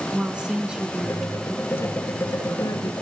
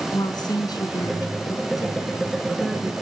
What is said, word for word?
while scenes will be perfect.